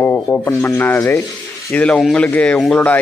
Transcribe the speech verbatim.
Open பண்ணது. இதில் உங்களுக்கு உங்களோட